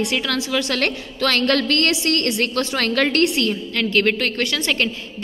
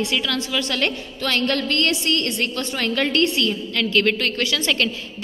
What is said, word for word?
ac transversal है तो angle B A C is equals to angle D C है and give it to equation second.